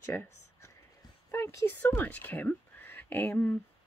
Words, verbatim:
gorgeous. Thank you so much, Kim. Um,